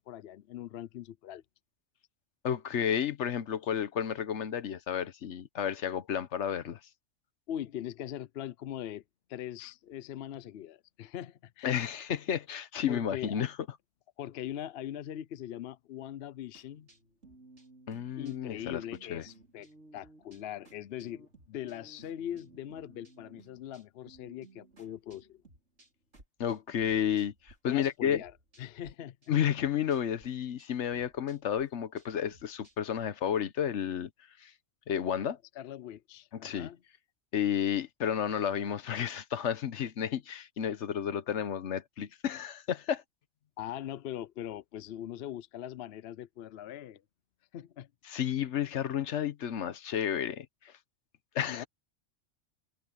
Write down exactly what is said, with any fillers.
por allá en, en un ranking súper alto. Ok, por ejemplo, ¿cuál, cuál me recomendarías? A ver si, a ver si hago plan para verlas. Uy, tienes que hacer plan como de tres eh, semanas seguidas. Sí, me porque, imagino. porque hay una, hay una serie que se llama WandaVision, Mm, esa la increíble, escuché. espectacular. Es decir, de las series de Marvel, para mí esa es la mejor serie que ha podido producir. Ok, No pues voy a mira que, spoilear. mira que mi novia sí, sí me había comentado y como que pues es, es su personaje favorito, el eh, Wanda. Scarlet Witch. Sí. Ajá. Eh, pero no, no la vimos porque eso estaba en Disney y nosotros solo tenemos Netflix. Ah, no, pero, pero pues uno se busca las maneras de poderla ver. Sí, pero es que arrunchadito es más chévere. No,